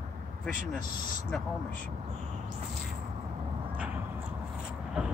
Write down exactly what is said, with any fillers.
Fishing is Snohomish.